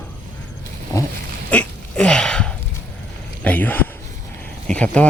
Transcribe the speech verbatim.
อ๋อเอ๊ะได้อยู่นี่ครับตัว